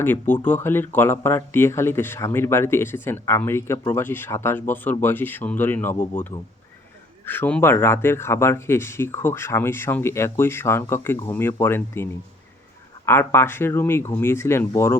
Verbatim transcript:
আগে পটুয়াখালীর কলাপাড়ার টিয়াখালীতে স্বামীর বাড়িতে এসেছেন আমেরিকা প্রবাসী সাতাশ বছর বয়সী সুন্দরী নববধূ। সোমবার রাতের খাবার খেয়ে শিক্ষক স্বামীর সঙ্গে একই শয়নকক্ষে ঘুমিয়ে পড়েন তিনি। আর পাশের রুমেই ঘুমিয়েছিলেন বড়